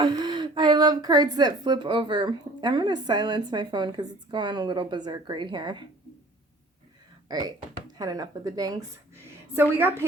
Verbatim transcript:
I love cards that flip over. I'm going to silence my phone because it's going a little berserk right here. All right, had enough of the dings. So we got